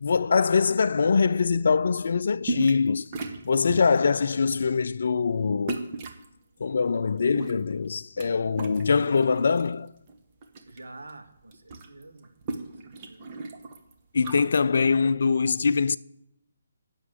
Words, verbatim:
vo- às vezes é bom revisitar alguns filmes antigos. Você já, já assistiu os filmes do. Como é o nome dele, meu Deus? É o Jean-Claude Van Damme? Já, com certeza. E tem também um do Steven